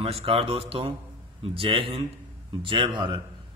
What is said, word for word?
नमस्कार दोस्तों, जय हिंद, जय भारत।